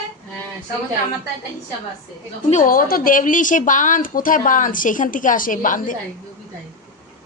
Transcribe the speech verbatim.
কিন্তু ও তো দেবলি সেই বাঁধ কোথায় বাঁধ সেখান থেকে আসে বাঁধে